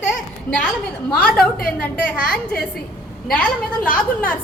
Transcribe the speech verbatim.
నేల మీద మా డౌట్ ఏంటంటే హ్యాంగ్ చేసి నేల మీద లాగున్నారు.